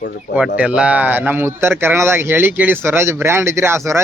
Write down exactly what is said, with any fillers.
ಒಟ್ಟೆಲ್ಲ ನಮ್ಮ ಉತ್ತರ ಕನ್ನಡದಾಗ ಹೇಳಿ ಕೇಳಿ ಸ್ವರಾಜ್ ಬ್ರ್ಯಾಂಡ್ ಇದ್ರಿ ಆ ಸ್ವರಾಜ್